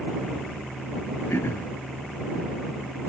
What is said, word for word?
(no speech)